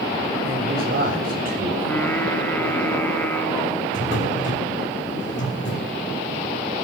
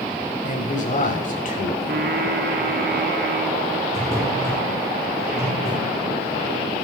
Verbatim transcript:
in his lives.